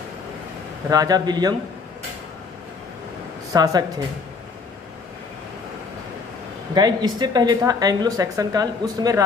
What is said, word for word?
राजा William शासक थे। Guys इससे पहले था एंग्लो सैक्सन काल, उस समय